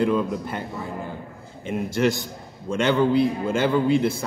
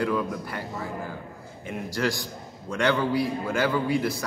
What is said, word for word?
middle of the pack right now, and just whatever we whatever we decide.